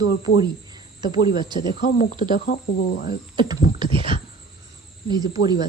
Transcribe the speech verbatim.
তোর পরি, তো পরি বাচ্চা দেখো, মুখটা দেখো, ও একটু মুখটা দেখা, এই যে পরি বাচ্চা।